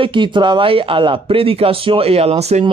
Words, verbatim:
qui travaillent à la prédication et à l'enseignement